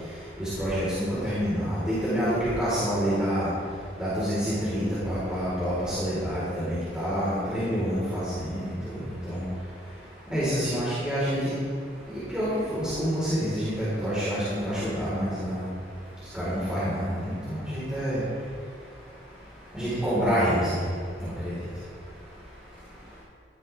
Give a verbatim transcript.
e os projetos nunca terminaram. Tem também a duplicação ali da, da duzentos e trinta para a Soledade também, que está treinando, fazendo. Então, é isso assim, eu acho que a gente, e pior que fosse, como você diz, a gente vai achar, a gente vai ajudar, mas né, os caras não fazem nada. Então a gente é. A gente cobrar eles.